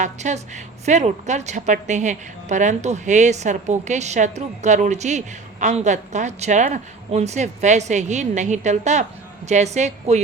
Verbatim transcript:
राक्षस फिर उठकर झपटते हैं, परंतु हे सर्पों के शत्रु गरुड़ जी, अंगद का चरण उनसे वैसे ही नहीं टलता जैसे कोई